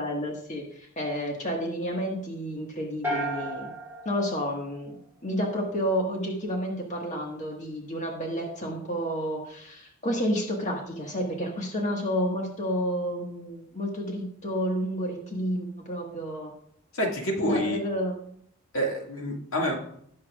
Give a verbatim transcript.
Bello, sì. Eh, cioè dei lineamenti incredibili. Non lo so, mh, mi dà proprio oggettivamente parlando di, di una bellezza un po' quasi aristocratica, sai, perché ha questo naso molto, molto dritto, lungo, rettilineo, proprio. Senti che Bello, poi bello. eh, mh, a me